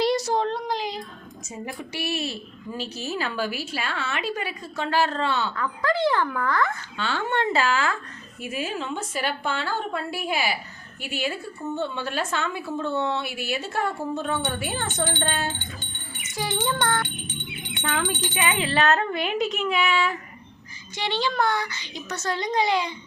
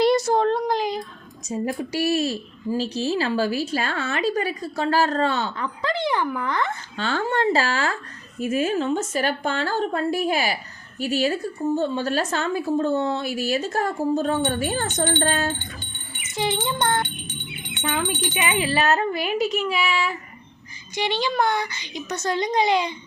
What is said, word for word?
சொல்லுங்களே. செல்லக்குட்டி, இன்னைக்கு நம்ம வீட்டில் ஆடிப்பெருக்கு கொண்டாடுறோம். அப்படியாம்மா? ஆமாண்டா, இது ரொம்ப சிறப்பான ஒரு பண்டிகை. இது எதுக்கு கும்பு முதல்ல சாமி கும்பிடுவோம். இது எதுக்காக கும்பிடுறோங்கிறதையும் நான் சொல்கிறேன். சரிங்கம்மா. சாமிக்கிட்ட எல்லாரும் வேண்டிக்கிங்க. சரிங்கம்மா, இப்போ சொல்லுங்களே.